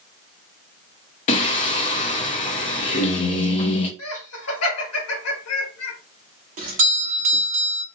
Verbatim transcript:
(no speech)